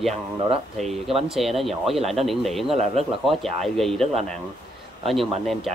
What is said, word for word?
dằn rồi đó thì cái bánh xe nó nhỏ với lại nó niễn niễn đó là rất là khó chạy, ghi rất là nặng. Đó, nhưng mà anh em chạy